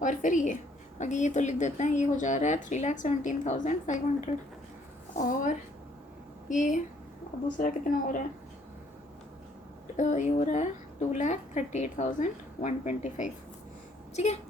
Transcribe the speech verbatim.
और फिर ये आगे ये तो लिख देते हैं, ये हो जा रहा है three lakh seventeen thousand five hundred. और ये दूसरा कितना हो रहा है, ये हो रहा है to lakh thirty eight thousand one twenty five. ठीक है,